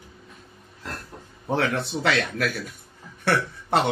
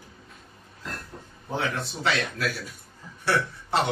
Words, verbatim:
我搁这吃代言的，现在大伙。